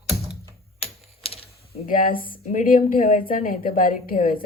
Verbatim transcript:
Gas medium ठेवायचा, नाही तर बारीक ठेवायचा.